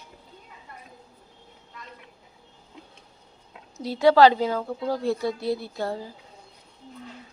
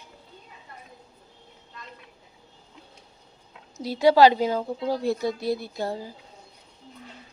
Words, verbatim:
দিতে পারবি না, ওকে পুরো ভেতর দিয়ে দিতে হবে।